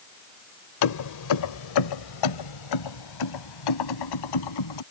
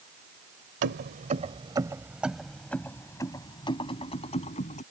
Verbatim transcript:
(no speech)